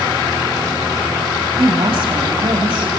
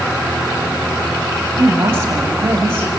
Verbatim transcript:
Oh, that's very good.